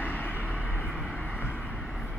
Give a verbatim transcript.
(no speech)